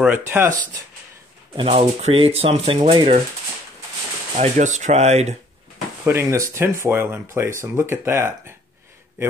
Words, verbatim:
For a test, and I'll create something later, I just tried putting this tinfoil in place, and look at that. It